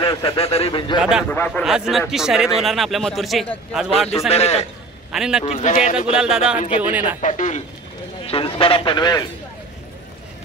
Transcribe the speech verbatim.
दादा आज नक्की शर्यत होणार ना आपल्या मथुरची आज वाढदिवसानिमित्त आणि नक्कीच विजयाचा गुलाल दादा घेऊन येणार.